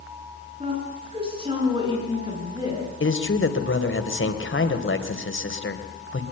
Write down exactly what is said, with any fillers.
Uh, just tell me what you think of this. It is true that the brother had the same kind of legs as his sister, but